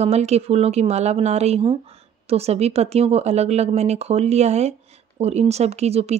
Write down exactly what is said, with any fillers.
कमल के फूलों की माला बना रही हूँ। तो सभी पत्तियों को अलग अलग मैंने खोल लिया है और इन सब की जो